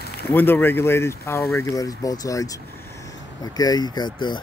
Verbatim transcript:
Window regulators, power regulators, both sides. Okay, you got the